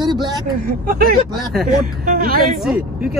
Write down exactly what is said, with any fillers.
Very black, black coat. You can see. You can